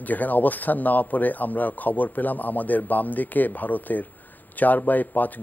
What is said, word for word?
যেখানে অবস্থান নেওয়া পরে আমরা খবর পেলাম আমাদের বাম দিকে ভারতের চার বাই পাঁচ